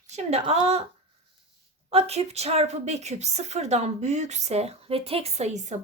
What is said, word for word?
Şimdi a a küp çarpı b küp sıfırdan büyükse ve tek sayıysa